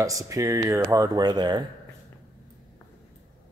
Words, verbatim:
Superior hardware there.